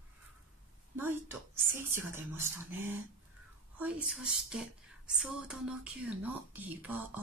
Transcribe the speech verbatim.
ナイト、セージが出ましたね。はい、そしてソードのきゅうのリバー